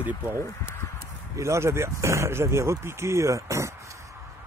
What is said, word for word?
des poireaux. Et là, j'avais j'avais repiqué euh,